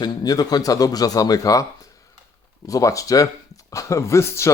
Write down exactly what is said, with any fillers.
nie do końca dobrze zamyka. Zobaczcie, wystrzel